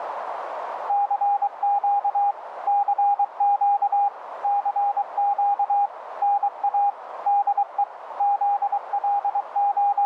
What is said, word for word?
(no speech)